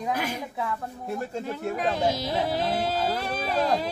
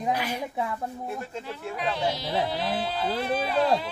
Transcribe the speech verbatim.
Thì mới kênh cho chiếu cái đầu đẹp.